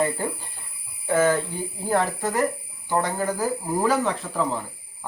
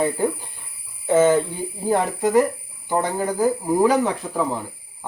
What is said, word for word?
ആയിട്ട് ഇനി അടുത്തത് തുടങ്ങുന്നത് മൂലം നക്ഷത്രമാണ്.